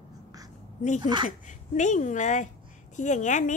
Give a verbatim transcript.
นิ่งนิ่งเลยที่อย่างเงี้ยนิ่ง